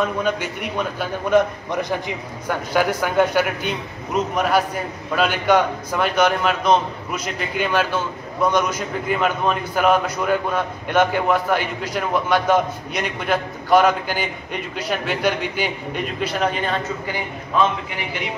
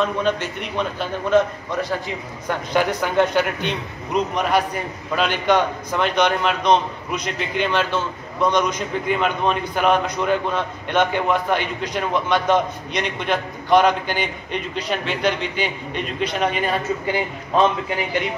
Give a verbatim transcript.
guna बेहतरी guna खाने guna मरा शांति शारे संगा शारे टीम ग्रुप मरा हस्तें पढ़ा लिखा समझदार मर्दों रोशन फिक्री मर्दों बामा रोशन फिक्री मर्दों की सलाह मशवरा गुना इलाके वास्ता एजुकेशन मद्दा यानी कुछ कारा भी करें एजुकेशन बेहतर बीते एजुकेशन यानी हम छुट करें आम भी करें गरीब